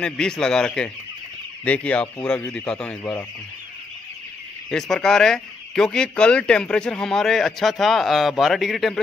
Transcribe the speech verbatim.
बीस लगा रखे। देखिए आप, पूरा व्यू दिखाता हूँ एक बार आपको। इस प्रकार है, क्योंकि कल टेम्परेचर हमारे अच्छा था, बारह डिग्री टेम्परेचर